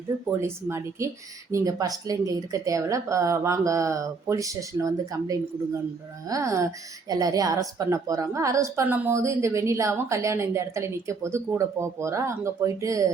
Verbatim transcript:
வந்து போலீஸ் மாடிக்கு நீங்கள் ஃபஸ்ட்டில் இங்கே இருக்க தேவையில்ல, வாங்க போலீஸ் ஸ்டேஷனில் வந்து கம்ப்ளைண்ட் கொடுங்கன்றாங்க. எல்லாரையும் அரெஸ்ட் பண்ண போகிறாங்க. அரெஸ்ட் பண்ணும் போது இந்த வெண்ணிலாவும் கல்யாணம் இந்த இடத்துல நிற்க போது கூட போக போகிறா. அங்கே போயிட்டு